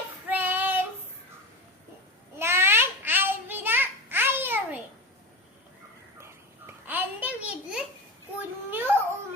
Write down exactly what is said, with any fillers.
Friends, ഞാൻ അൽവിന അയ്യർ. എന്റെ വീട്ടിൽ കുഞ്ഞു